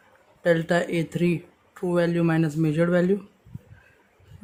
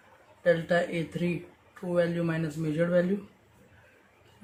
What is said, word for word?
delta A three true value minus measured value.